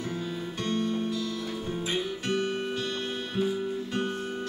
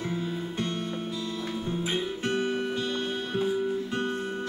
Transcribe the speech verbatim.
(no speech)